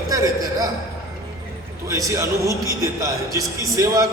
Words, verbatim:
रहते हैं ना, तो ऐसी अनुभूति देता है जिसकी सेवा